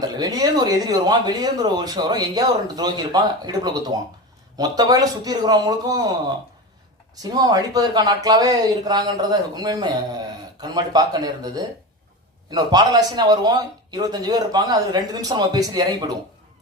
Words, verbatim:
வெளியேருந்து ஒரு எதிரி வருவான், வெளியேருந்து ஒரு விஷயம் வரும், எங்கேயாவது ஒரு ரெண்டு துரோகி இருப்பான், இடுப்பில் குத்துவான். மொத்த பயில சுற்றி இருக்கிறவங்களுக்கும் சினிமாவை அழிப்பதற்கான நாட்களாகவே இருக்கிறாங்கன்றத உண்மையுமே கண்மாட்டி பார்க்க நேர்ந்தது. இன்னொரு பாடலாசினா வருவோம், இருபத்தஞ்சு பேர் இருப்பாங்க, அது ரெண்டு நிமிஷம் நம்ம பேசிட்டு இறங்கி போயிடுவோம்.